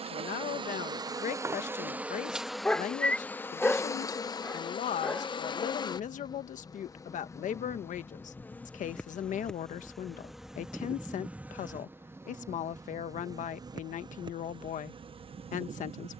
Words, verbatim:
narrowed down. Great question of grace, language, traditions, and laws for a little miserable dispute about labor and wages. This case is a mail-order swindle, a ten-cent puzzle, a small affair run by a nineteen-year-old boy, and sentence